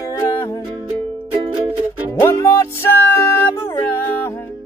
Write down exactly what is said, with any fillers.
around. One more time around.